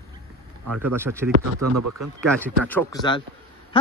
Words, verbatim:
Arkadaşlar çelik tahtanına da bakın. Gerçekten çok güzel.